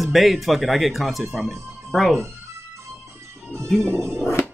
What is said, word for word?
Bait, fuck it, I get content from it. Bro. Dude.